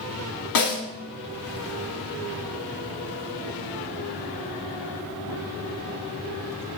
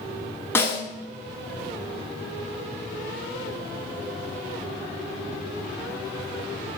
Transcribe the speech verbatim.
(no speech)